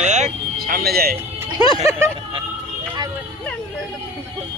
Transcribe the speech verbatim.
সামনে যায়।